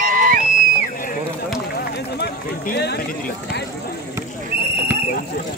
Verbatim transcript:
twenty, twenty-three.